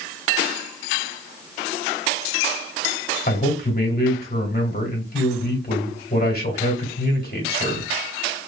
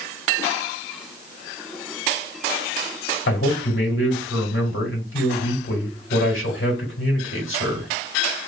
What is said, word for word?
I hope you may live to remember and feel deeply what I shall have to communicate, sir.